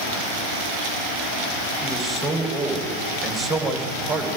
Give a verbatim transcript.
He was so old and so much a part of